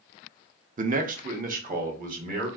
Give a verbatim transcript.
The next witness called was Mayor